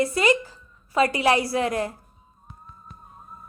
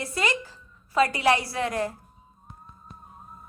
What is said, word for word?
Basic fertiliser है।